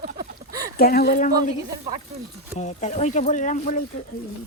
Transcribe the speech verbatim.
কেন বললাম হ্যাঁ তাহলে ওইটা বললাম বলেই তো